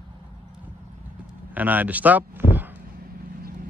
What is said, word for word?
And I had to stop.